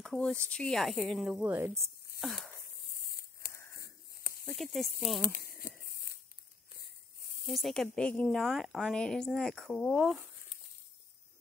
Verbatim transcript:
coolest tree out here in the woods. Oh. Look at this thing. There's like a big knot on it. Isn't that cool?